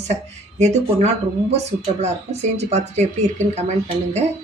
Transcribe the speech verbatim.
எதுக்கு ஒரு நாள் ரொம்ப சூட்டபுளாக இருக்கும். செஞ்சு பார்த்துட்டு எப்படி இருக்குன்னு கமெண்ட் பண்ணுங்கள்.